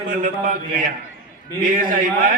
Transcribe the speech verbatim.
લગભગ ગયા બે હજાર